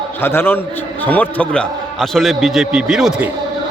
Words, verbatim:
সাধারণ সমর্থকরা আসলে বিজেপি বিরোধী।